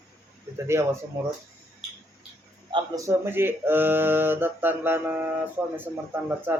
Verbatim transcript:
तिथं देवासमोरच आपलं स म्हणजे दत्तांना ना स्वामी समर्थांना चाल